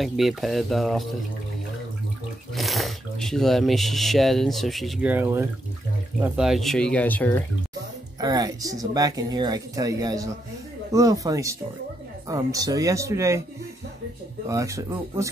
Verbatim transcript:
I can be a pet that often. She let me, she's shedding, so she's growing. I thought I'd show you guys her. Alright, since I'm back in here, I can tell you guys a little funny story. Um, so yesterday, well actually, well, let's